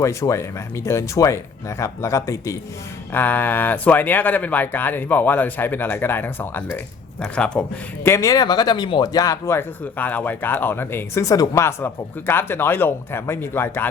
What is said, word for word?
ช่วยช่วยเห็นไหมมีเดินช่วยนะครับแล้วก็ตีตีอ่าส่วนอันนี้ก็จะเป็นไวการ์ดอย่างที่บอกว่าเราจะใช้เป็นอะไรก็ได้ทั้งสองอันเลยนะครับผมเกมนี้เนี่ยมันก็จะมีโหมดยากด้วยก็คือการเอาไวการ์ดออกนั่นเองซึ่งสนุกมากสำหรับผมคือการ์ดจะน้อยลงแถมไม่มีไวการ์ด